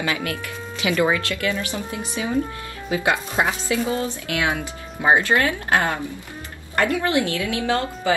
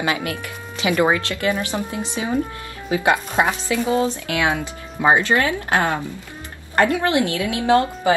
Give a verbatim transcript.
I might make tandoori chicken or something soon. We've got Kraft singles and margarine. Um, I didn't really need any milk, but